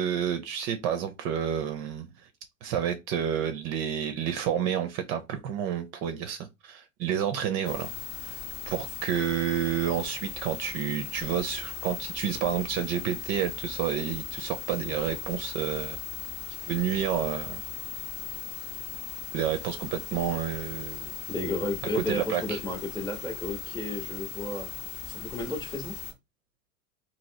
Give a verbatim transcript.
Euh, tu sais, par exemple, euh, ça va être euh, les, les former, en fait, un peu, comment on pourrait dire ça? Les entraîner, voilà. Pour que ensuite, quand tu, tu vas, sur- quand tu utilises par exemple ChatGPT, elle te sort, il te sort pas des réponses euh, qui peuvent nuire, euh, des réponses complètement euh, Des, à gr- côté des de la réponses plaque. complètement à côté de la plaque. Ok, je vois. Ça fait combien de temps que tu fais ça?